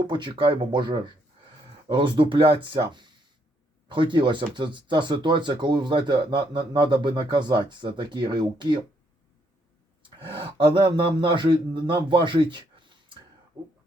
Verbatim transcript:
почекаємо, може роздупляться. Хотілося б, це та ситуація, коли, знаєте, треба би наказати за такі ривки. Але нам, нам важить